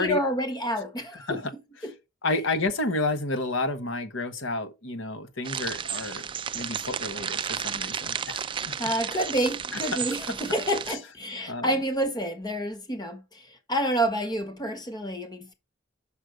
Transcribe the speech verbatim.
Feet are already out. I I guess I'm realizing that a lot of my gross out, you know, things are are maybe foot related for some reason. Uh, could be, could be. I Um mean, listen, there's, you know I don't know about you, but personally, I mean